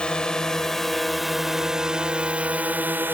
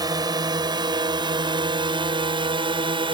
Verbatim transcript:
(no speech)